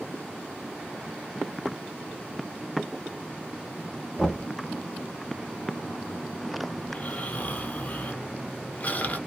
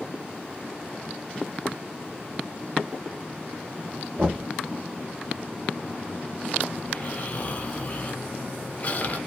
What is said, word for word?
(no speech)